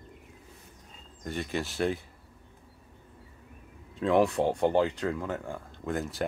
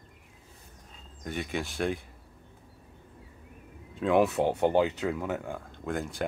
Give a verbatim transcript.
As you can see, it's my own fault for loitering, wasn't it, that, within ten.